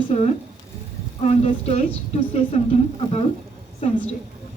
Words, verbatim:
sir on the stage to say something about Science Day.